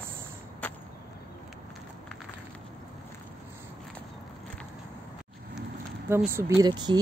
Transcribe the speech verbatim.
Vamos subir aqui.